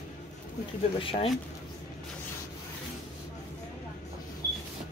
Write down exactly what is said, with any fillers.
Keep it a bit of a shame.